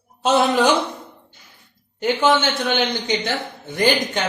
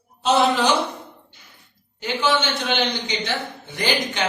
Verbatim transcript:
अब हम लोग एक और नेचुरल इंडिकेटर रेड कैप